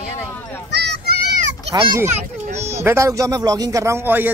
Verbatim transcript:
हाँ जी बेटा रुक जाओ, मैं व्लॉगिंग कर रहा हूँ। और ये